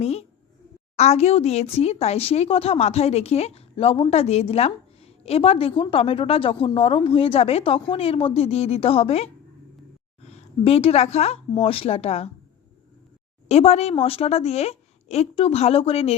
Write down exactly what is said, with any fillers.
আমি আগেও দিয়েছি, তাই সেই কথা মাথায় রেখে লবণটা দিয়ে দিলাম। এবার দেখুন টমেটোটা যখন নরম হয়ে যাবে তখন এর মধ্যে দিয়ে দিতে হবে বেটে রাখা মশলাটা। এবার এই মশলাটা দিয়ে একটু ভালো করে